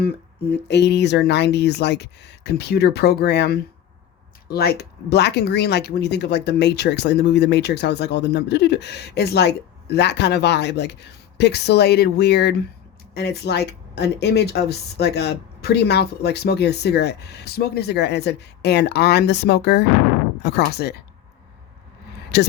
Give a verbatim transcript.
eighties or nineties like computer program, like black and green, like when you think of like the Matrix, like in the movie The Matrix, how it's like all the numbers, it's like that kind of vibe, like pixelated, weird, and it's like an image of like a pretty mouth, like smoking a cigarette, smoking a cigarette, and it said, "And I'm the smoker," across it. Just